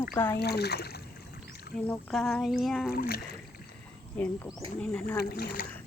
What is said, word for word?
Hinukayan. Hinukayan. Yan, kukunin na namin yung